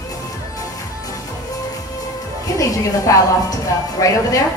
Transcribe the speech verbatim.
Okay, ladies, you're going to foul off to the right over there.